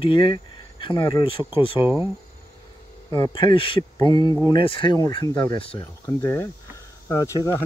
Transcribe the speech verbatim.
뒤에 하나를 섞어서 팔십 봉군에 사용을 한다고 그랬어요. 근데 제가